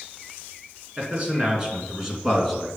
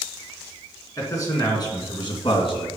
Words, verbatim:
At this announcement, there was a buzz like